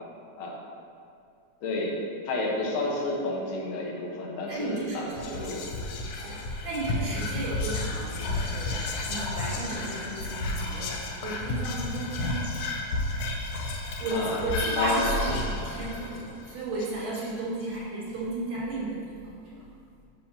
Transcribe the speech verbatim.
啊，对，它也不算是东京的一部分，但是啊，就那你看时间有多长啊？你来这么久，我印象中我我去巴黎只是几天左右，所以我想要去东京，还可以东京加另一个地方，这样。